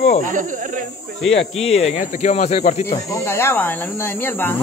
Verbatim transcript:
Sí, aquí, en este, aquí vamos a hacer el cuartito. Ponga allá, va, en la luna de miel, va.